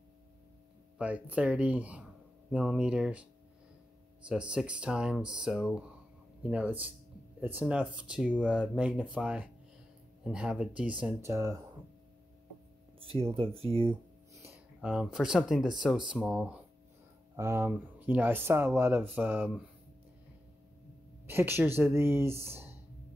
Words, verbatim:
by thirty millimeters, so six times. So you know it's it's enough to uh, magnify and have a decent uh, field of view um, for something that's so small. Um, you know, I saw a lot of um, pictures of these